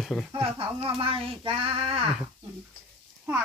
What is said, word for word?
เพื่อเขางอมาจ้า